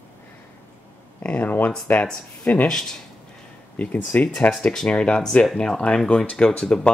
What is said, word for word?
And once that's finished, you can see test dictionary dot zip. Now I'm going to go to the bottom